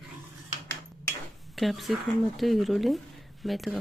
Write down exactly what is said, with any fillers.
capsicum ಮತ್ತು ಈರುಳ್ಳಿ ಮೆತ್ತಗೆ